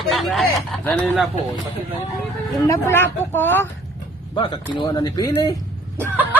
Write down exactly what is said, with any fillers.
Saan na yung lapo? Yung nablapo ko? Bakit kinuha na ni Pili?